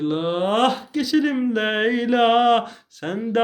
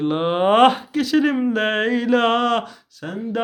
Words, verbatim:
Leyla, geçelim Leyla, senden